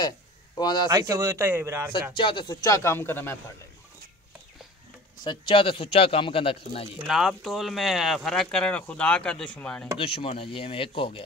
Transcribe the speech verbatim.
ਉਹ ਆਂਦਾ ਸੀ ਸੱਚਾ ਤੇ ਸੁੱਚਾ ਕੰਮ ਕਰਨਾ ਮੈਂ ਫੜ ਲੈਣਾ सच्चा तो सुच्चा काम करना जी नाप तोल में फर्क करना खुदा का दुश्मन है दुश्मन है जी में एक हो गया।